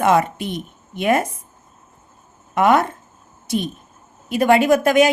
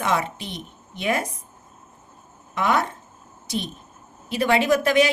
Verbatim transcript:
R D S R D இது வடிவொத்தவையா